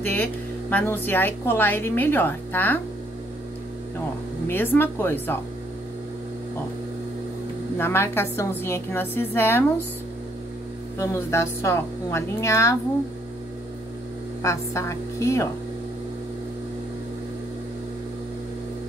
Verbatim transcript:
poder manusear e colar ele melhor, tá? Então, ó, mesma coisa, ó. Ó, na marcaçãozinha que nós fizemos, vamos dar só um alinhavo, passar aqui, ó.